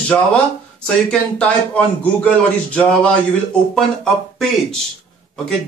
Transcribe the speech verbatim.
Java. So you can type on Google what is Java. You will open a page. Okay,